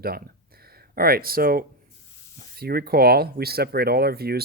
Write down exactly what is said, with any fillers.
done. All right, so if you recall, we separate all our views